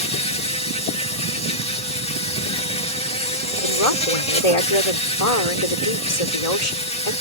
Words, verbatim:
In rough weather, they are driven far into the deeps of the ocean.